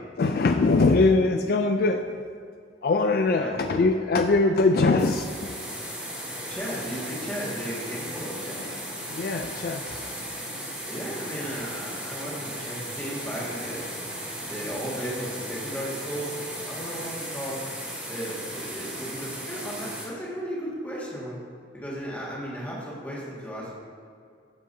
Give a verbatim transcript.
It's going good. I wanted to know, you, have you ever played chess? Chess? You play chess? Yeah, chess. Yeah, I mean, uh, I went to chess team back in the, the old days of secondary school. I don't know what it's called. The, the, the, that's a really good question. Because, I mean, I have some questions to ask.